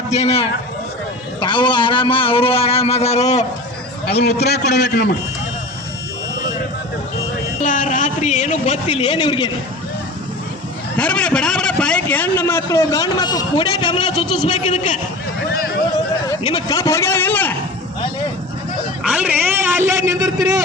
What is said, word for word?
ತಾವು ಆರಾಮ ಅವರು ಆರಾಮದಾರು ಅದನ್ನ ಉತ್ತರ ಕೊಡಬೇಕು ನಮಗೆ. ರಾತ್ರಿ ಏನು ಗೊತ್ತಿಲ್ಲ ಏನು ಇವ್ರಿಗೆ ಧರ್ಮ ಬಡ ಬಡ ಪಾಯಕ್ಕೆ ಹೆಣ್ಣು ಮಕ್ಕಳು ಗಂಡು ಮಕ್ಕಳು ಕೂಡೇ ಗಮನ ಸೂಚಿಸ್ಬೇಕು. ಇದಕ್ಕೆ ನಿಮ್ಮ ಕಪ್ ಹೋಗ್ಯಾವಿಲ್ಲ ಅಲ್ರಿ ಅಲ್ಲೇ ನಿಂದಿರ್ತೀರಿ.